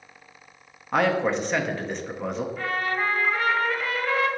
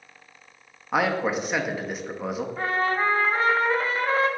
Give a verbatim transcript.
I of course assented to this proposal.